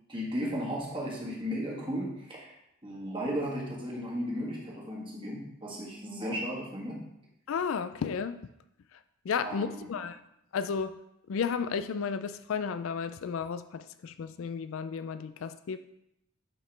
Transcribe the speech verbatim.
Die Idee von Houseparty ist wirklich mega cool. Leider hatte ich tatsächlich noch nie die Möglichkeit, auf eine zu gehen, was ich sehr schade finde. Ah, okay. Ja, musst du mal. Also, wir haben, ich und meine beste Freundin haben damals immer Hauspartys geschmissen. Irgendwie waren wir immer die Gastgeber.